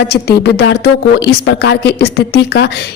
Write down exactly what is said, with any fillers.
चित्ती विद्यार्थियों को इस प्रकार की स्थिति का